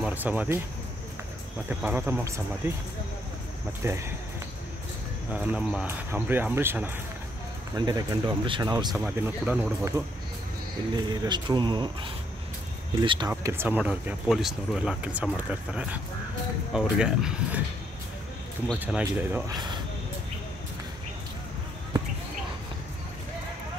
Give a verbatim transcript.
ಮರ ಸಮಾಧಿ ಮತ್ತು ಪಾರ್ವತಮ್ಮ ಸಮಾಧಿ ಮತ್ತು ನಮ್ಮ ಅಂಬರೀ ಅಂಬರೀಷ್ ಅಣ್ಣ ಮಂಡ್ಯದ ಗಂಡು ಅಂಬರೀಷ್ ಅಣ್ಣ ಅವ್ರ ಸಮಾಧಿನೂ ಕೂಡ ನೋಡ್ಬೋದು. ಇಲ್ಲಿ ರೆಸ್ಟ್ ರೂಮು, ಇಲ್ಲಿ ಸ್ಟಾಫ್ ಕೆಲಸ ಮಾಡೋರಿಗೆ, ಪೊಲೀಸ್ನವರು ಎಲ್ಲ ಕೆಲಸ ಮಾಡ್ತಾಯಿರ್ತಾರೆ, ಅವ್ರಿಗೆ ತುಂಬ ಚೆನ್ನಾಗಿದೆ ಇದು.